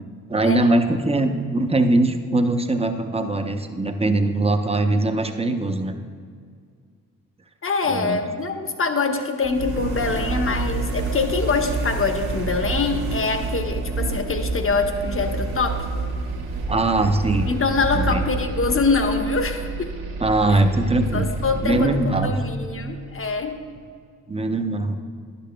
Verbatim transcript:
Ainda mais porque muitas vezes quando você vai para pagode, assim, dependendo do local, às vezes é mais perigoso, né? É, Realmente. né, os pagodes que tem aqui por Belém é mais. É porque quem gosta de pagode aqui em Belém é aquele, tipo assim, aquele estereótipo de hétero top. Ah, sim. Então não é local Também. perigoso, não, viu? Ah, eu tô Só tranquilo. se for tema do Menos mal. condomínio. É. Menos mal.